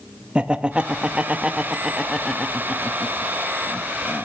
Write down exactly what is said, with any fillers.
(no speech)